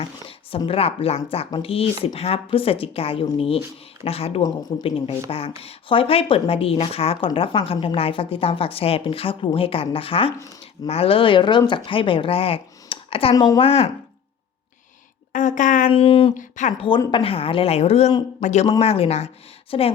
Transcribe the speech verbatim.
สำหรับหลังจากวันที่สิบห้าพฤศจิกายนนี้นะคะดวงของคุณเป็นอย่างไรบ้างขอให้ไพ่เปิดมาดีนะคะก่อนรับฟังคำทำนายฝากติดตามฝากแชร์เป็นค่าครูให้กันนะคะมาเลยเริ่มจากไพ่ใบแรกอาจารย์มองว่าการผ่านพ้นปัญหาหลายๆเรื่องมาเยอะมากๆเลยนะแสดง